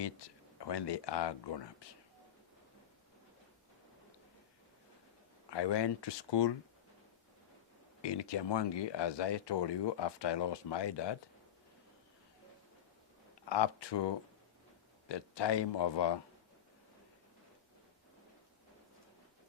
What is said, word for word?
it when they are grown-ups. I went to school in Kiamwangi, as I told you, after I lost my dad, up to the time of uh,